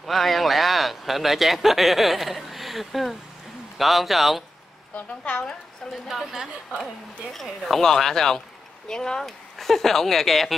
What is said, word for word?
Ai ăn lẹ đợi chén rồi. Ngon không sao không? Còn trong thau đó, sao lên thau nữa. Không ngon hả sao không? Dạ ngon. Không nghe khen.